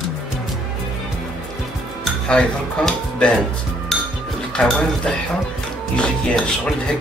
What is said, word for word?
هاي دركا بانت القوام تاعها يجي شغل هيك